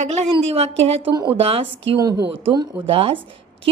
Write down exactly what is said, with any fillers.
अगला हिंदी वाक्य है तुम उदास क्यों हो। तुम उदास